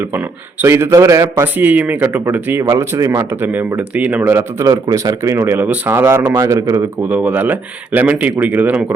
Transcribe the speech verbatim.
பண்ணும். ஸோ இது தவிர பசியையுமே கட்டுப்படுத்தி வளர்ச்சிதை மாற்றத்தை மேம்படுத்தி நம்மளோட ரத்தத்தில் இருக்கக்கூடிய சர்க்கரையினுடைய அளவு சாதாரணமாக இருக்கிறதுக்கு உதவுவதால் லெமன் டீ குடிக்கிறது நமக்கு